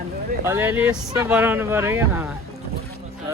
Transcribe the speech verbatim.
अलिअलि यस्तो बनाउनु पर्यो क्या मामा